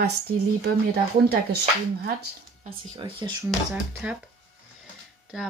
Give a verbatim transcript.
was die Liebe mir da runtergeschrieben hat, was ich euch ja schon gesagt habe. Da